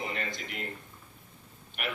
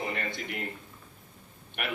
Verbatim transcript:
Nancy Dean.